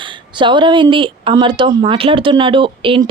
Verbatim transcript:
సౌరవ్ ఏంది అమర్తో మాట్లాడుతున్నాడు ఏంటి